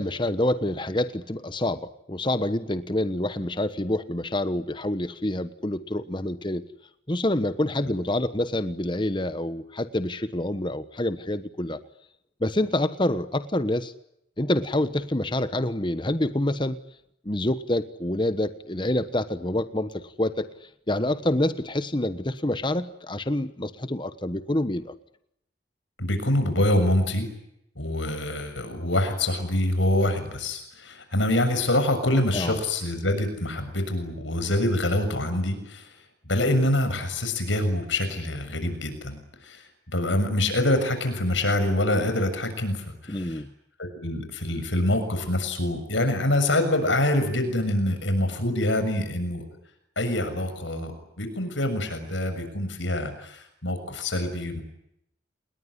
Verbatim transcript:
المشاعر دوّة من الحاجات اللي بتبقى صعبة، وصعبة جدًا كمان الواحد مش عارف يبوح بمشاعره وبيحاول يخفيها بكل الطرق مهمًا كانت، خصوصًا لمّا يكون حد متعلق مثلًا بالعيلة أو حتى بشريك العمر أو حاجة من الحاجات دي كلّها. بس أنت أكتر أكتر ناس أنت بتحاول تخفي مشاعرك عنهم مين؟ هل بيكون مثلًا زوجتك، ولادك، العيلة بتاعتك، باباك، مامتك، أخواتك، يعني أكتر ناس بتحس إنك بتخفي مشاعرك عشان مصلحتهم أكتر، بيكونوا مين أكتر؟ بيكونوا بابايا ومامتي و وواحد صاحبي هو واحد بس. أنا يعني الصراحة كل ما آه. الشخص زادت محبته وزادت غلاوته عندي، بالاقي إن أنا حساس تجاهه بشكل غريب جدًا. بابقى م مش قادر أتحكم في مشاعري ولا قادر أتحكم في إمم. ال في ال في الموقف نفسه. يعني أنا ساعات بابقى عارف جدًا إن المفروض يعني إنه أي علاقة بيكون فيها مشادة، بيكون فيها موقف سلبي،